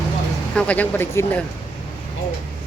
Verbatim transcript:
เฮาก็ยังบ่ได้กินเด้อ